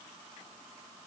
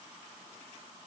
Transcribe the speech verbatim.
(no speech)